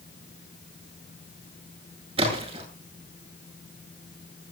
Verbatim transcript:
(no speech)